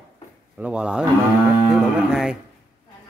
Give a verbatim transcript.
nó bò lỡ này thiếu đủ mét hai.